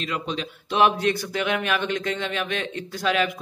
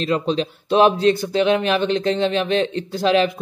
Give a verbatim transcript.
Drop खोल दिया। तो आप देख सकते हैं, अगर हम यहाँ पे क्लिक करेंगे, हम यहाँ पे इतने सारे ऐप्स